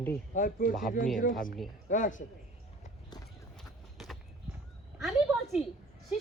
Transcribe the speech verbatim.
আমি বলছি